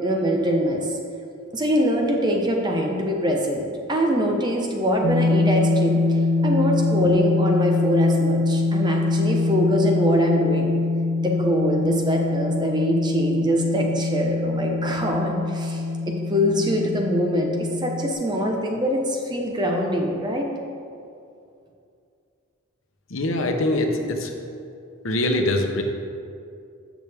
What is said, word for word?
you know, Milton mess. So you learn to take your time to be present. I have noticed what when I eat ice cream, I'm not scrolling on my phone as much. I'm actually focused on what I'm doing. The cold, the sweatness, the way it changes texture. Oh my god. It pulls you into the moment. It's such a small thing, but it's feel grounding, right? Yeah, I think it's it's really does.